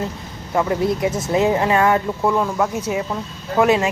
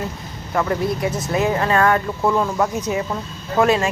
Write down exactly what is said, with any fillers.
તો આપણે બીજી કેચેસ લઈએ અને આ એટલું ખોલવાનું બાકી છે એ પણ ખોલી નાખીએ.